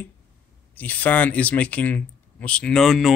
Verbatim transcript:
The fan is making almost no noise.